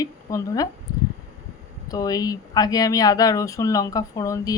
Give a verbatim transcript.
বন্ধুরা। তো এই আগে আমি আদা রসুন লঙ্কা ফোড়ন দিয়ে